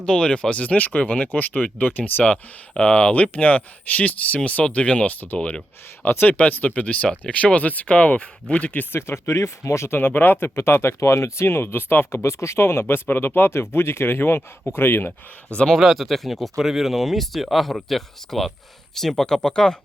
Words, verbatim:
доларів, а зі знижкою вони коштують до кінця е, липня шість тисяч сімсот дев'яносто доларів. А цей п'ять тисяч сто п'ятдесят. Якщо вас зацікавив будь-який з цих тракторів, можете набирати, питати актуальну ціну, доставка безкоштовна, без передоплати в будь-який регіон України. Замовляйте техніку в перевіреному місці, Агротехсклад. Всім пока-пока.